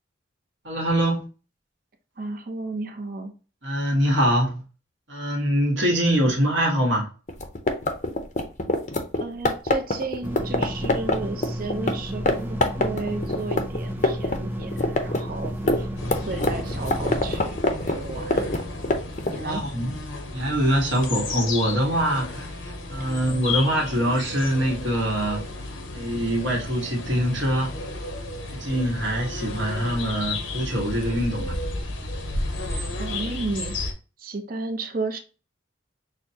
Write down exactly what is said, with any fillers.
h e l l o h e l l o 啊，Hello，你好。嗯，你好，嗯，最近有什么爱好吗？哎呀，最近就是闲的时候会做一点甜点，然后会带小狗去玩。你呢？哦，你还有一个小狗哦。我的话，嗯，我的话主要是那个，诶，外出骑自行车，最近还喜欢上了足球这个运动吧。啊，那你骑单车是